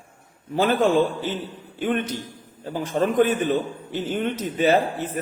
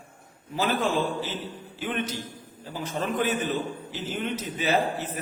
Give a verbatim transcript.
মনে করলো in unity এবং স্মরণ করিয়ে দিল ইন ইউনিটি দেয়ার ইজ